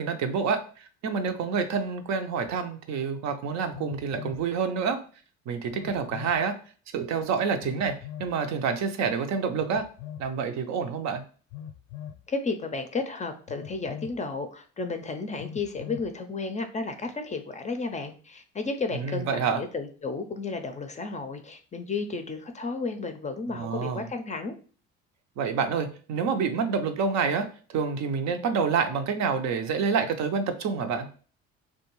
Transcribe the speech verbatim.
Mình đang tiến bộ á. Nhưng mà nếu có người thân quen hỏi thăm thì hoặc muốn làm cùng thì lại còn vui hơn nữa. Mình thì thích kết hợp cả hai á. Sự theo dõi là chính này, nhưng mà thỉnh thoảng chia sẻ để có thêm động lực á. Làm vậy thì có ổn không bạn? Cái việc mà bạn kết hợp tự theo dõi tiến độ, rồi mình thỉnh thoảng chia sẻ với người thân quen á, đó là cách rất hiệu quả đó nha bạn. Nó giúp cho bạn Ừm, cân vậy bằng hả? giữa tự chủ cũng như là động lực xã hội, mình duy trì được cái thói quen bền vững mà không có bị quá Ờ. căng thẳng. Vậy bạn ơi, nếu mà bị mất động lực lâu ngày á, thường thì mình nên bắt đầu lại bằng cách nào để dễ lấy lại cái thói quen tập trung hả bạn?